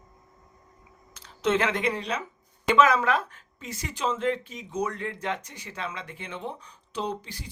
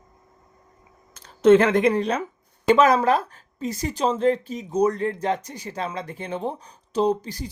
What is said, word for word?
তো এখানে দেখে নিলাম। এবার আমরা পিসি চন্দ্রের কি গোল্ড রেট যাচ্ছে সেটা আমরা দেখে নেব। তো পিসি